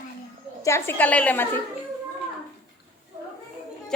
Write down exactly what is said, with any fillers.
ચાર સિક્કા લઈ લે એમાંથી.